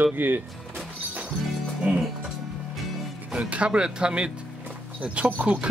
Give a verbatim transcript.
여기 음. 캐브레타 및 초크